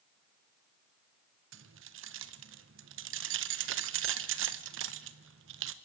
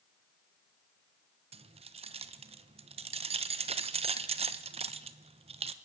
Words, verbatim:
(no speech)